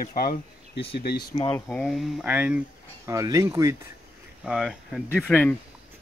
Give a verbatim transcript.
Nepal. You see the small home and uh, link with uh, different